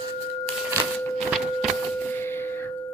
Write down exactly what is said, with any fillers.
(no speech)